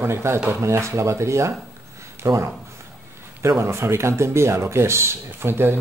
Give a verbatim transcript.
conectar de todas maneras a la batería, pero bueno, pero bueno, el fabricante envía lo que es fuente de